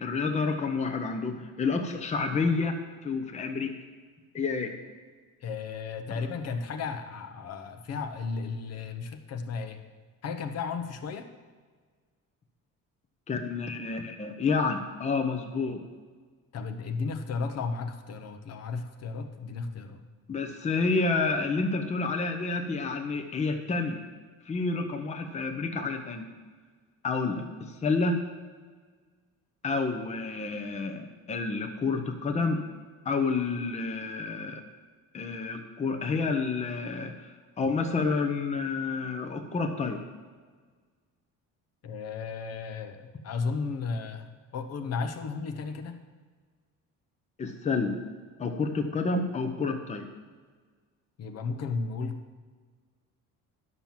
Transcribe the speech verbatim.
الرياضة رقم واحد عندهم، الأكثر شعبية في في أمريكا، هي إيه؟ آه تقريبا كانت حاجه آه، فيها ال... ال... مش فاكر كان اسمها ايه. حاجه كان فيها عنف شويه. كان آه، يعني آه مظبوط. طب اد- اديني اختيارات لو معاك اختيارات، لو عارف اختيارات اديني اختيارات. بس هي اللي أنت بتقول عليها ديت يعني هي التانية، في رقم واحد في أمريكا حاجة تانية. أقول لك السلة، أو آه، ال- كرة القدم، أو ال- آه، آه، كر- هي ال- آه، أو مثلا آه، الكرة الطايرة. آه اظن آه، قول- معلش قولهم لي تاني كده. السلة، أو كرة القدم، أو الكرة الطايرة. يبقى ممكن نقول